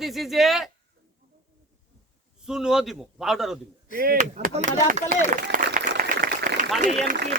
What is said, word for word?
দিছি যে শুনুও দিব পাউডারও দিব ঠিক আজকালে মানে এমপি